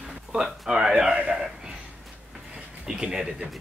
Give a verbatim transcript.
What? All right, all right, all right. You can edit the video.